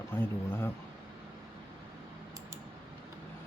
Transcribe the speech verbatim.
ให้ดูนะครับ